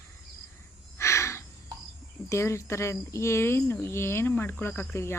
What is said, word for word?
ದೇವ್ರು ಇರ್ತಾರೆ, ಏನು ಏನು ಮಾಡ್ಕೊಳಕ್ಕಾಗ್ತದೆ.